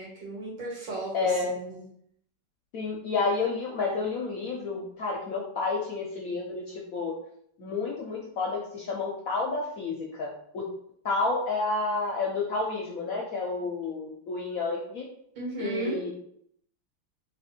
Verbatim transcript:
É que um hiperfoco, É. assim. Sim, e aí eu li mas eu li um livro, cara, que meu pai tinha esse livro, tipo, muito, muito foda, que se chama O Tao da Física. O Tao é a é do taoísmo, né, que é o o Yin Yang, Uhum. e